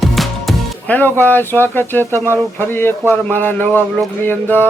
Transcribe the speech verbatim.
Hello guys, સ્વાગત છે તમારું ફરી એકવાર મારા નવા વ્લોગની અંદર.